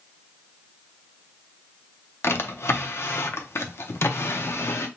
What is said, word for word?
(no speech)